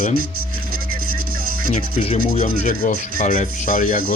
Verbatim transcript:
Niektórzy mówią, że gorzka lepsza, ale ja go